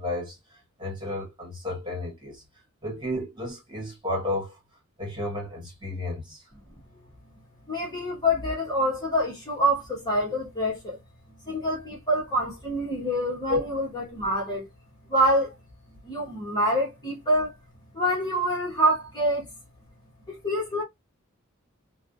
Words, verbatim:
lives, natural uncertainties. Risk risk is part of the human experience. Maybe, but there is also the issue of societal pressure. Single people constantly hear when you will get married, while you married people when you will have kids. It feels like